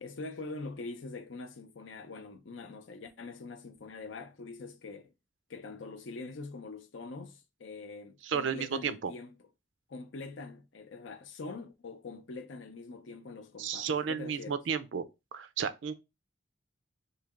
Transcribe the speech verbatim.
Estoy de acuerdo en lo que dices de que una sinfonía, bueno, una, no sé, llámese una sinfonía de Bach, tú dices que, que tanto los silencios como los tonos eh, Son al mismo completan el tiempo. tiempo, completan, eh, o sea, son o completan el mismo tiempo en los compases. Son ¿A qué el te mismo refieres? tiempo. O sea, un